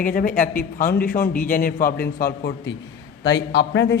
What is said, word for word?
থেকে যাবে একটি ফাউন্ডেশন ডিজাইনের প্রবলেম সলভ করতে। তাই আপনাদের